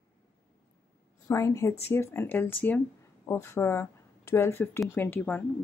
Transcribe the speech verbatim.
Find H C F and L C M of uh, twelve, fifteen, twenty-one.